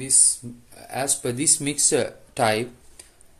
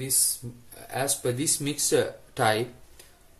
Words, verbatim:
This, as per this mixture type,